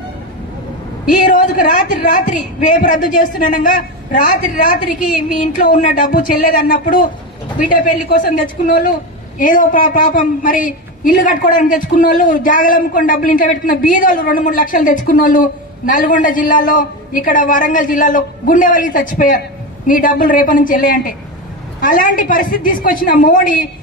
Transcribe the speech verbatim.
ఈ రోజుకు రాత్రి రాత్రి రేపు రద్దు చేస్తున్నానంగా రాత్రి రాత్రికి మీ ఇంట్లో ఉన్న డబ్బు చెల్లెదన్నప్పుడు బిడ్డ పెళ్లి కోసం తెచ్చుకున్న వాళ్ళు ఏదో పాపం మరి ఇల్లు కట్టుకోవడానికి తెచ్చుకున్న వాళ్ళు జాగలు అమ్ముకొని డబ్బులు ఇంట్లో పెట్టుకున్న బీదోళ్ళు రెండు మూడు లక్షలు తెచ్చుకున్న వాళ్ళు నల్గొండ జిల్లాలో ఇక్కడ వరంగల్ జిల్లాలో గుండె వలిగి చచ్చిపోయారు మీ డబ్బులు రేపటి నుంచి వెళ్ళాయంటే. అలాంటి పరిస్థితి తీసుకొచ్చిన మోడీ